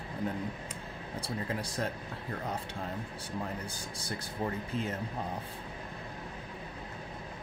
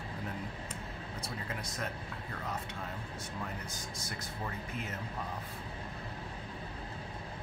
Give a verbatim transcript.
and then that's when you're going to set your off time. So mine is six forty p m off.